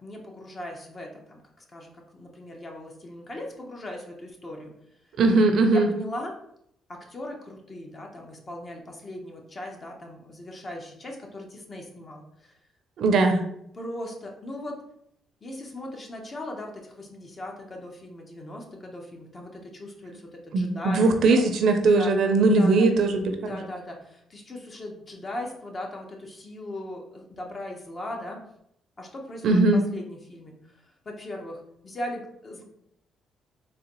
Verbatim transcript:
не погружаясь в это, там, как скажем, как, например, я в «Властелин колец» погружаюсь в эту историю, uh-huh, uh-huh. я поняла, актеры крутые, да, там исполняли последнюю вот часть, да, там завершающую часть, которую Дисней снимал. Да. Просто, ну вот, если смотришь начало, да, вот этих восьмидесятых годов фильма, девяностых годов фильма, там вот это чувствуется, вот это джедай. Двухтысячных тоже, да, да, нулевые да, тоже были. Да, да, да, да. Ты чувствуешь это джедайство, да, там вот эту силу добра и зла, да. А что происходит uh-huh. в последнем фильме? Во-первых, взяли